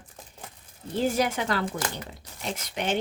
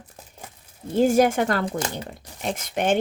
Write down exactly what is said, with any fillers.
इस जैसा काम कोई नहीं करता। एक्सपेरिमेंट